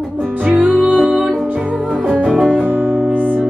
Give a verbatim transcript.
June, June,